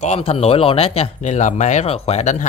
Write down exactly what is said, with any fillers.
có âm thanh nổi lo nét nha, nên là máy rất là khỏe, đánh